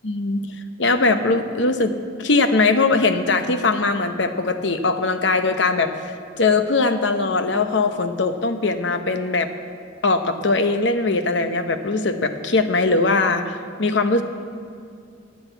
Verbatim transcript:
อืมแล้วแบบรู้รู้สึกเครียดไหมเพราะเห็นจากที่ฟังมาเหมือนแบบปกติออกกำลังกายโดยการแบบเจอเพื่อนตลอดแล้วพอฝนตกต้องเปลี่ยนมาเป็นแบบออกกับตัวเองเล่นเวทอะไรแบบเนี้ยแบบรู้สึกแบบเครียดไหมหรือว่ามีความรู้สึก